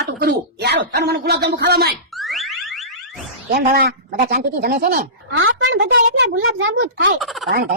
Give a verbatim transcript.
તો કરું યાર તને મને ગુલાબજાંબુ ખાવા માંડ. કેમ બાબા બધા શાંતિથી જમે છે ને? હા પણ બધા એકલા ગુલાબજાંબુ જ ખાય.